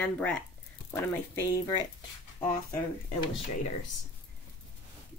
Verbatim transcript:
Dan Brett, one of my favorite author illustrators.